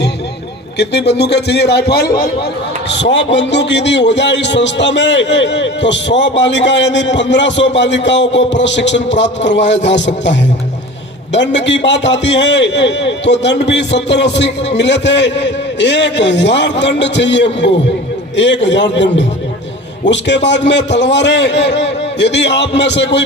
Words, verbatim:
कितनी बंदूकें चाहिए राइफल? सौ बंदूक यदि हो जाए इस संस्था में तो सौ बालिका यानी पंद्रह सौ बालिकाओं को प्रशिक्षण प्राप्त करवाया जा सकता है। दंड की बात आती है तो दंड भी सत्तर अस्सी मिले थे, एक हजार दंड चाहिए हमको, एक हजार दंड। उसके बाद में तलवारें, यदि आप में से कोई